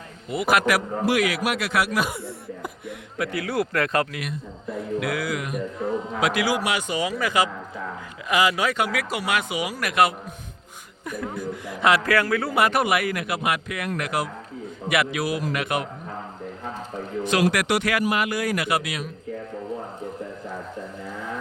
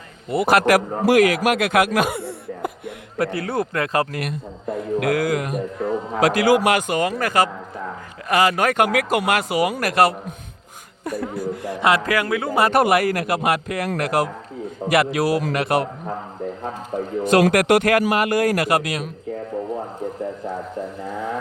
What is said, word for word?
โอ้ขัดแต่มือเอกมากกะคักนะปฏิรูปนะครับนี่เด้อปฏิรูปมาสองนะครับอ่าน้อยคำเม็กก็มาสองนะครับหาดแพงไม่รู้มาเท่าไหร่นะครับหาดแพงนะครับญาติโยมนะครับส่งแต่ตัวแทนมาเลยนะครับนี่